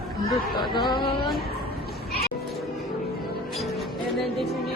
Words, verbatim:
Dur, and then this is